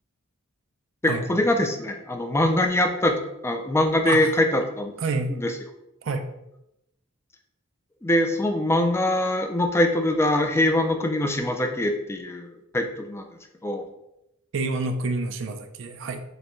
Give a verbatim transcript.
で、はい。これがですね、あの、漫画にあった、あ、漫画で書いてあったはい。んですよ。はい。で、その漫画のタイトルが平和の国の島崎へっていうタイトルなんですけど、平和の国の島崎へ。はい。